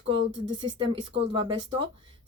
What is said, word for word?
called, the system is called Webesto.